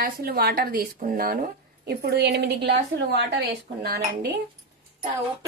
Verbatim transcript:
గ్లాసులు వాటర్ తీసుకున్నాను. ఇప్పుడు ఎనిమిది గ్లాసులు వాటర్ వేసుకున్నానండి.